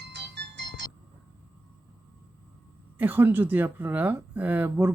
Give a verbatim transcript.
এখন যদি আপনারা বর্গ